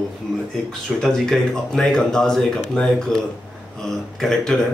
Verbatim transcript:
एक श्वेता जी का एक अपना एक अंदाज है, एक अपना एक कैरेक्टर है।